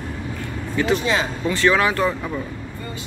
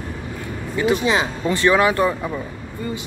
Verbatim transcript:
Fuse-nya. Itu fungsional atau apa? Fuse.